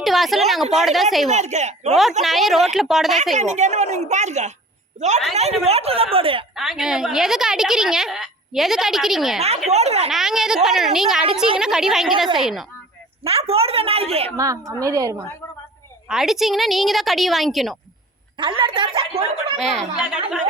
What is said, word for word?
வீட்டு வாசல்ல நாங்க போடதா செய்வோம். ரோட் நாயை ரோட்ல போடதா செய்வோம். நீங்க என்ன பண்ணுவீங்க பாருங்க. ரோட் நாயை ரோட்ல போடு. எதுக்கு அடிக்கிறீங்க? எதுக்கு அடிக்கிறீங்க? நாங்க எதுக்கு பண்ணணும்? நீங்க அடிச்சீங்கன்னா கடி வாங்கி தான் செய்யணும். நான் போடுவேன் நாய்க்கு. அம்மா அமைதியா இருமா. அடிச்சீங்கன்னா நீங்க தான் கடி வாங்கிக்கணும்.